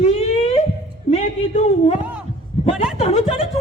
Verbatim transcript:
મેં કીધું હો મને ધણું ચડું